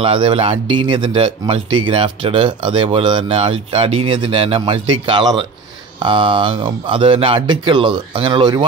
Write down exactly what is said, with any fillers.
അതേപോലെ അഡീനിയത്തിൻ്റെ multi grafted, അതേപോലെ തന്നെ അഡീനിയത്തിൻ്റെ തന്നെ മൾട്ടി കളർ, അത് തന്നെ അടുക്കുള്ളത്, അങ്ങനെയുള്ള ഒരുപാട്